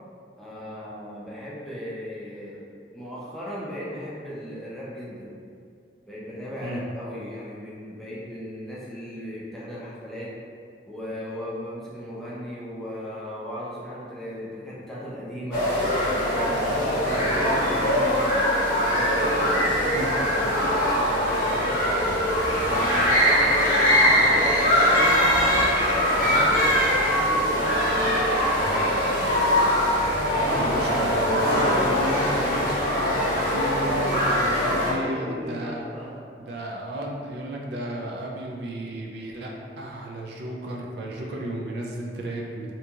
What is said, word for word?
آه بحب. مؤخرا بقيت بحب ال- الراب جدا. بقيت بتابع راب امم. قوي، يعني من بقيت من الناس اللي بتحضر حفلات و- وبمسك المغني و- واقعد اسمع له الترا- التراكات بتاعته القديمة. وبتفرج على فيديوهات ليه وبسمع بسمع اغانيه. وبحب بحب جدا الراب ده ده اه يقول لك ده ابيو بي بيلقح على الجوكر، فالجوكر يقوم ينزل تراك